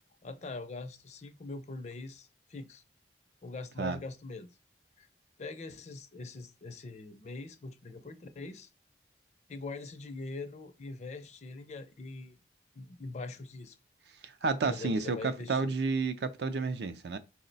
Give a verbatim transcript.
Ah, tá. Eu gasto cinco mil por mês fixo. Não gasto mais, eu É. gasto menos. Pega esses, esses, esse mês, multiplica por três e guarda esse dinheiro e investe ele em, em, em baixo risco. Ah, tá, Por sim, exemplo, esse você é o vai capital investir. de capital de emergência, né?